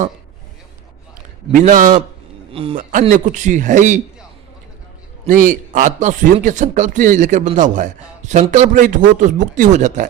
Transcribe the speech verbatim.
बिना अन्य कुछ है ही नहीं। आत्मा स्वयं के संकल्प से लेकर बंधा हुआ है। संकल्प रहित हो तो मुक्ति हो जाता है,